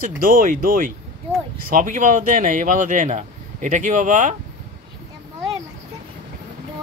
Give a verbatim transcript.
দই দই সব কি বাধা দেয় না, এ বাধা দেয় না। এটা কি বাবা?